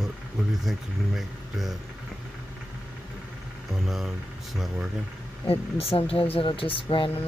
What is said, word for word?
What, what do you think would make that? Oh no, it's not working? It, sometimes it'll just randomly